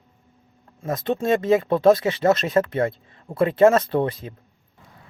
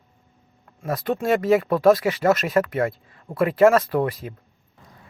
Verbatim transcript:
Наступний об'єкт – Полтавський шлях шістдесят п'ять. Укриття на сто осіб.